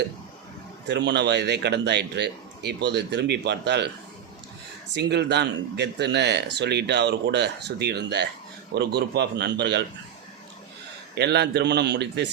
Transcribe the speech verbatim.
திருமண வயதை கடந்தாயிற்று. இப்போது திரும்பி பார்த்தால் சிங்கிள் தான் கெத்துன்னு சொல்லிக்கிட்டு அவர் கூட சுற்றிக்கிட்டு இருந்த ஒரு குரூப் ஆஃப் நண்பர்கள் எல்லாம் திருமணம் முடித்து